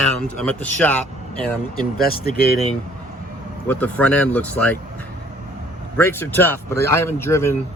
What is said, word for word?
I'm at the shop and I'm investigating what the front end looks like. Brakes are tough, but I haven't driven